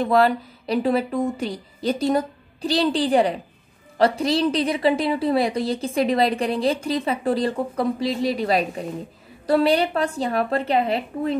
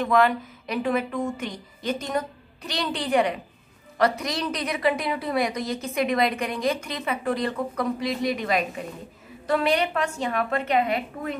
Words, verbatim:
One, into में to, three, ये तीनों थ्री इंटीजर है और थ्री इंटीजर कंटिन्यूटी में है, तो ये किससे डिवाइड करेंगे, थ्री फैक्टोरियल को कंप्लीटली डिवाइड करेंगे। तो मेरे पास यहाँ पर क्या है, टू